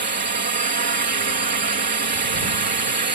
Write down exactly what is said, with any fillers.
(no speech)